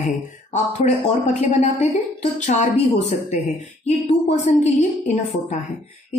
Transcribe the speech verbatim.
है। आप थोड़े और पतले बनाते हैं तो चार भी हो सकते हैं। ये टू पर्सन के लिए इनफ होता है।